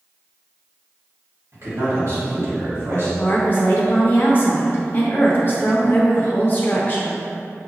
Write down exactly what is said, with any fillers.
Far was laid upon the outside, and earth was thrown over the whole structure.